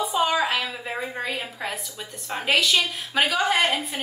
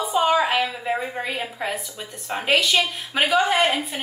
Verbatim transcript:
So far, I am very, very impressed with this foundation. I'm going to go ahead and finish